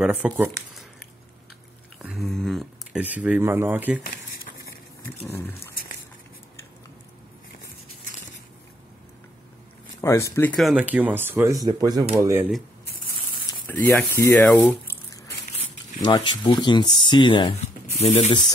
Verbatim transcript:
Agora focou. Hum, esse veio manual aqui. Hum. Ó, explicando aqui umas coisas, depois eu vou ler ali. E aqui é o notebook em si, né? Vendendo esse